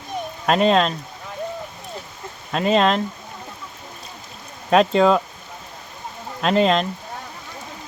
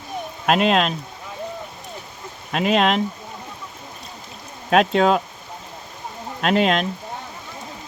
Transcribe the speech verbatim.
Ano yan? Ano yan? Katyo? Ano yan?